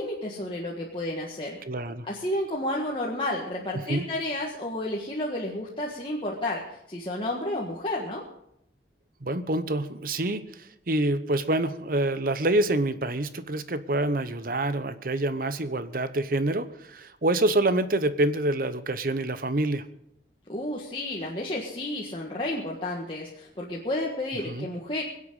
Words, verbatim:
límites sobre lo que pueden hacer. Claro. Así ven como algo normal repartir Ujú. tareas o elegir lo que les gusta sin importar si son hombre o mujer, ¿no? Buen punto. Sí, y pues bueno, eh, las leyes en mi país, ¿tú crees que puedan ayudar a que haya más igualdad de género? ¿O eso solamente depende de la educación y la familia? Uh, sí, las leyes sí son re importantes, porque puedes pedir que Ujú. mujer,